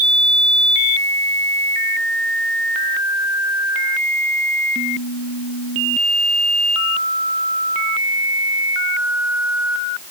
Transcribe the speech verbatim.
(no speech)